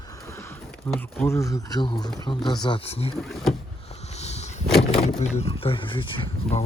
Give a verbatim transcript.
No z góry wygląda zacnie. Nie będę tutaj, wiecie, bał.